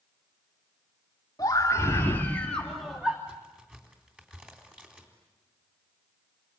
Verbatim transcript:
(no speech)